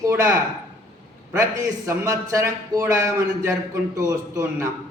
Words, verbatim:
కూడా ప్రతి సంవత్సరం కూడా మనం జరుపుకుంటూ వస్తున్నాం.